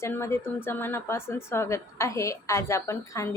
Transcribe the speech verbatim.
किचनमध्ये तुमचं मनापासून स्वागत आहे। आज आपण खांदे